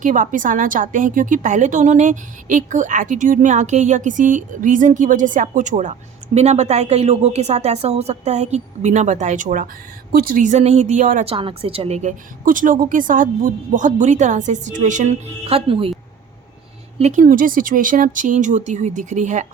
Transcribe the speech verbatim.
के वापस आना चाहते हैं, क्योंकि पहले तो उन्होंने एक एटीट्यूड में आके या किसी रीज़न की वजह से आपको छोड़ा, बिना बताए। कई लोगों के साथ ऐसा हो सकता है कि बिना बताए छोड़ा, कुछ रीज़न नहीं दिया और अचानक से चले गए। कुछ लोगों के साथ बहुत बुरी तरह से सिचुएशन ख़त्म हुई, लेकिन मुझे सिचुएशन अब चेंज होती हुई दिख रही है।